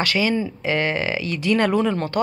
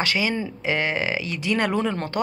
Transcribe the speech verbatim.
عشان يدينا لون المطاط